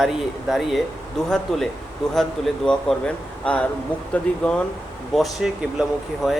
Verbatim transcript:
দাঁড়িয়ে দাঁড়িয়ে দুহাত তুলে দুহাত তুলে দোয়া করবেন। আর মুক্তাদিগণ বসে কিবলামুখী হয়ে